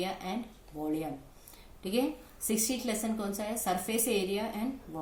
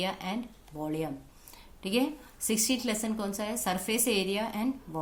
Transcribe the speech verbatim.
And volume. ठीक है, sixtieth lesson कौन सा है? Surface area and